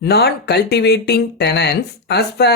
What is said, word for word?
Non-cultivating tenants as far